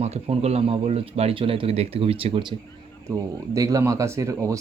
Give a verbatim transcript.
মাকে ফোন করলাম, মা বললো বাড়ি চলে আয়, তোকে দেখতে খুব ইচ্ছে করছে। তো দেখলাম আকাশের অবস্থা